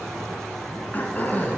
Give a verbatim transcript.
(no speech)